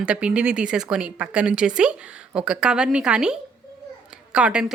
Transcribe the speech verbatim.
అంత పిండిని తీసేసుకొని పక్కనుంచేసి ఒక కవర్ని కానీ కాటన్